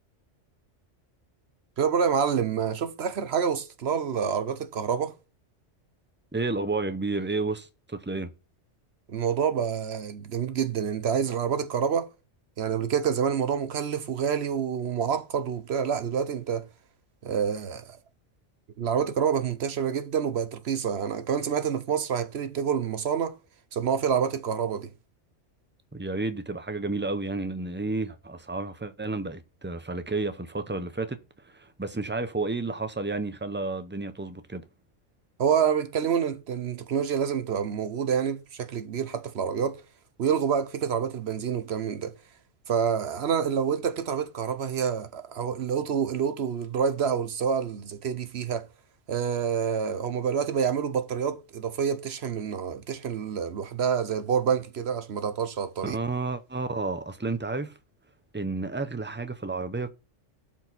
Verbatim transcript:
خبرة يا معلم، شفت آخر حاجة وصلت لها العربيات الكهرباء. ايه الاخبار يا كبير؟ ايه وصلت لايه؟ الموضوع بقى جميل جدا. يعني انت عايز العربيات الكهرباء. يعني قبل كده كان زمان الموضوع مكلف وغالي ومعقد وبتاع، لا دلوقتي انت آه العربيات الكهرباء بقت منتشرة جدا وبقت رخيصة. انا كمان سمعت ان في مصر هيبتدي يتجهوا للمصانع يصنعوا فيها العربيات الكهرباء دي. يا ريت دي تبقى حاجه جميله قوي، يعني لان ايه اسعارها فعلا بقت فلكيه في الفتره اللي فاتت. بس مش عارف هو ايه اللي حصل يعني خلى الدنيا تظبط كده. هو بيتكلموا ان الت- إن التكنولوجيا لازم تبقى موجوده يعني بشكل كبير حتى في العربيات، ويلغوا بقى فكره عربيات البنزين والكلام من ده. فانا لو انت ركبت عربيه كهرباء، هي أو الاوتو الاوتو درايف ده او السواقه الذاتيه دي فيها آه هم بقى دلوقتي بيعملوا بطاريات اضافيه بتشحن من بتشحن لوحدها زي الباور بانك كده عشان ما تعطلش على الطريق. اه اه اصل انت عارف ان اغلى حاجه في العربيه